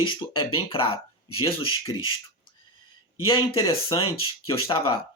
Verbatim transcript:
texto é bem claro, Jesus Cristo. E é interessante que eu estava